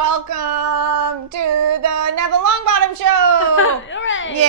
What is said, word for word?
Welcome to the Neville Longbottom Show! Hooray! Yeah.